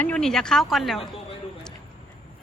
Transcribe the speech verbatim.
อยู่นี่จะเข้าก่อนแล้ว